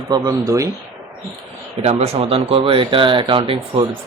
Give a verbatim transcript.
Problem দুই, এটা আমরা সমাধান করব। এটা অ্যাকাউন্টিং ফোর